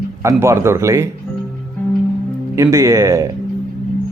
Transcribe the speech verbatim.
அன்பார்ந்தவர்களே, இன்றைய